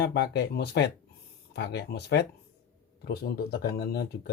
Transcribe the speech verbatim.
pakai MOSFET pakai MOSFET terus untuk tegangannya juga